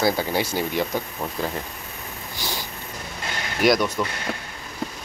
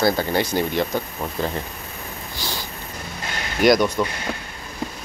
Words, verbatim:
करें ताकि नेक्स्ट नई वीडियो आप तक पहुँचते रहे। ये है दोस्तों